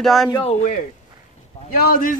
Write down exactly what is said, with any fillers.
Dime. Yo, where? Yo, there's